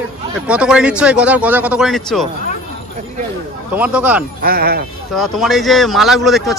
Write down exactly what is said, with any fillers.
কত করে নিচ্ছ এই গজার গজা কত করে নিচ্ছ তোমার দোকান? হ্যাঁ হ্যাঁ। তা তোমার এই যে মালাগুলো দেখতে পাচ্ছি